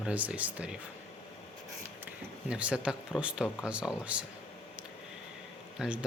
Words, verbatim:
резисторів. Не все так просто оказалося.